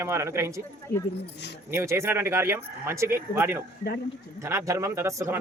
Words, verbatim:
అనుగ్రహించి నీవు చేసినటువంటి కార్యం మంచికి వాడిను ధనాధర్మం తదస్సుఖం